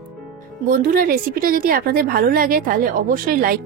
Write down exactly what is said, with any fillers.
বন্ধুরা, রেসিপিটা যদি আপনাদের ভালো লাগে তাহলে অবশ্যই লাইক